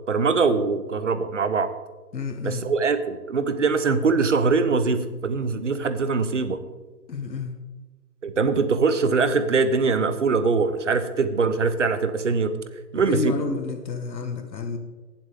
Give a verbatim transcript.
برمجه وكهرباء مع بعض. م- بس م- هو قافل، ممكن تلاقي مثلا كل شهرين وظيفه، فدي مص- دي في حد ذاتها مصيبه. م- م. انت ممكن تخش وفي الاخر تلاقي الدنيا مقفوله جوه، مش عارف تكبر، مش عارف تعلى تبقى سينيور. قول المهم لي سيب. معلومة اللي انت عندك عنه.